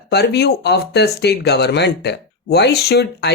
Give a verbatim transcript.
purview of the state government. Why should I